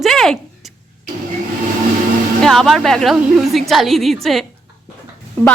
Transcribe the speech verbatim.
Project আবার background music চালিয়ে দিয়েছে।